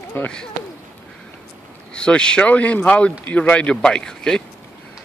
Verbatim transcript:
Okay. So show him how you ride your bike, okay?